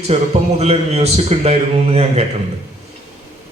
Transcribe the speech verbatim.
ചെറുപ്പം മുതലേ മ്യൂസിക് ഉണ്ടായിരുന്നു എന്ന് ഞാൻ കേട്ടിട്ടുണ്ട്.